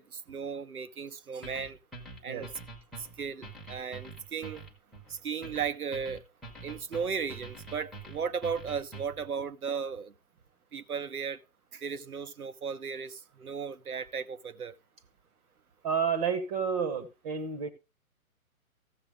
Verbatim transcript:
snow, making snowmen, and Yes. skill and skiing, skiing like uh, in snowy regions. But what about us? What about the people where there is no snowfall, there is no that type of weather? Uh, like uh, in